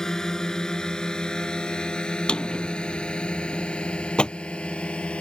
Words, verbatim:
(no speech)